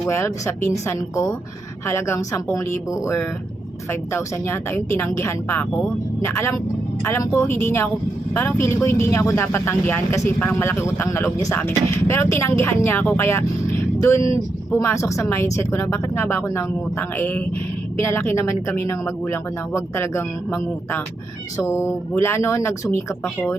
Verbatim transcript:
twelve sa pinsan ko, halagang ten thousand or five thousand yata yung tinanggihan pa ako. Na alam alam ko hindi niya ako, parang feeling ko hindi niya ako dapat tanggihan kasi parang malaki utang na loob niya sa amin. Pero tinanggihan niya ako, kaya dun pumasok sa mindset ko na bakit nga ba ako nangutang? Eh pinalaki naman kami ng magulang ko na wag talagang mangutang. So mula noon nagsumikap ako